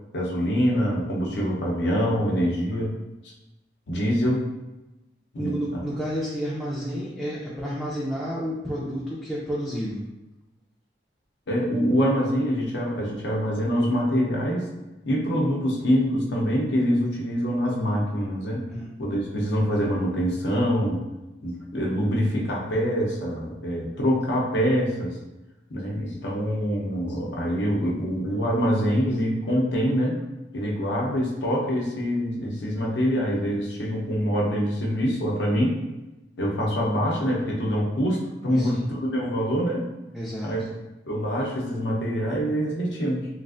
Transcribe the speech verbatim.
gasolina, combustível para avião, energia, diesel. No, no, Ah, no caso, esse armazém é, é para armazenar o produto que é produzido. É, o, o armazém, a gente, a gente armazena os materiais e produtos químicos também que eles utilizam nas máquinas, né? Hum. Quando eles precisam fazer manutenção, eh, lubrificar peça, eh, trocar peças, né? Então, aí o, o, o armazém, ele contém, né? Ele guarda, estoca esses, esses materiais. Eles chegam com uma ordem de serviço lá para mim, eu faço a baixa, né? Porque tudo é um custo, então Sim, tudo tem um valor, né? Aí exato. eu baixo esses materiais e eles retiram.